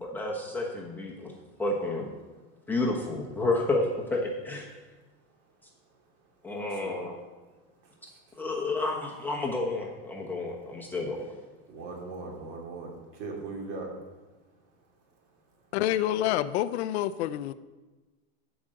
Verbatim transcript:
But that second beat was fucking beautiful, bro. um, I'm, I'm gonna go one. I'm gonna go one. I'm gonna still go one. One, one, one, one. Kip, who you got? I ain't gonna lie, both of them motherfuckers